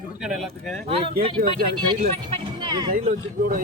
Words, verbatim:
எல்லாத்துக்கும் கேக் வச்சு அந்த சைடுல சைடுல வச்சு